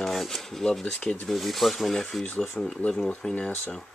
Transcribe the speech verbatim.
Uh, love this kids movie. Plus my nephew's living living with me now, so